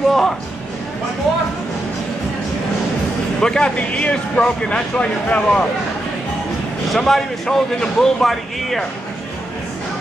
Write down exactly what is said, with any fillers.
Lost. What lost? Look out, the ear's broken. That's why you fell off. Somebody was holding the bull by the ear.